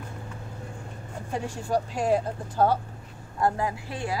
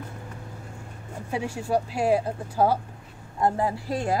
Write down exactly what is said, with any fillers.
and finishes up here at the top, and then here